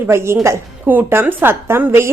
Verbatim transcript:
வையுங்கள். கூட்டம், சத்தம், வெயில்